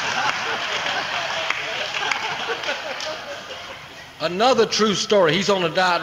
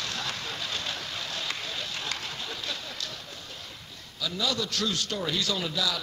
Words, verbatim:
Another true story. He's on a diet